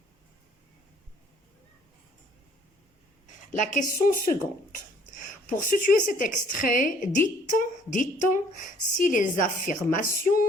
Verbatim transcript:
La question suivante. Pour situer cet extrait, dites, dites si les affirmations